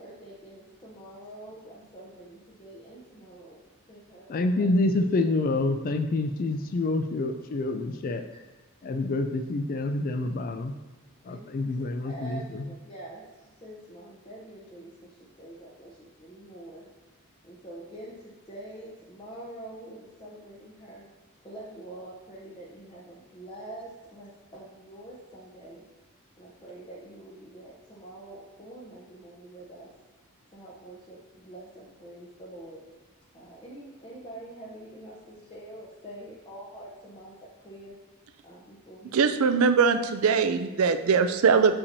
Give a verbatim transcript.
Thank you, Lisa Figueroa. Thank you, she wrote, she wrote, she wrote in the chat. Happy birthday, she's down, down the bottom. Uh, thank you very much, Lisa. And yes, she says my February, so she says God bless you three more. And so again, today, tomorrow, we'll be celebrating her. Bless you all. I pray that you have a blessed rest of your Sunday. And I pray that you will be back tomorrow on Monday morning with us to help worship, bless, and praise the Lord. Uh, any anybody have anything else to share or say? If all hearts and minds are clear. Uh, Just remember on today that they're celebrating.